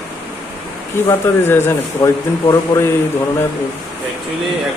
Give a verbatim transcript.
কি বার্তা দিয়ে যাচ্ছেন কয়েকদিন পরে পরে এই ধরনের? অ্যাকচুয়ালি